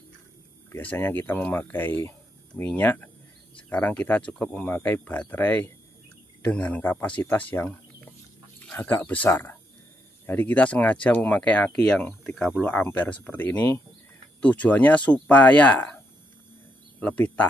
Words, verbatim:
Biasanya kita memakai minyak, sekarang kita cukup memakai baterai dengan kapasitas yang agak besar. Jadi kita sengaja memakai aki yang tiga puluh ampere seperti ini, tujuannya supaya lebih tahan